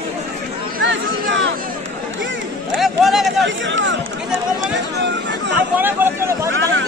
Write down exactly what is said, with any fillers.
哎，过来个叫，过来过来过来，过来过来。